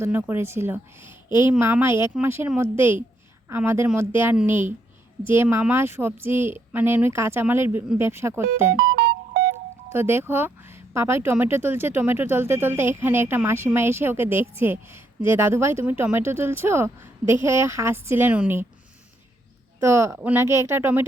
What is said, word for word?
নেমন্তন্ন করেছিল। এই মামা এক মাসের মধ্যেই আমাদের মধ্যে আর নেই। যে মামা সবজি মানে উনি কাঁচামালের ব্যবসা করতেন। তো দেখো পাপাই টমেটো তুলছে, টমেটো তুলতে তুলতে এখানে একটা মাসিমা এসে ওকে দেখছে যে দাদুভাই তুমি টমেটো তুলছো, দেখে হাসছিলেন উনি। তো ওনাকে একটা টমেটো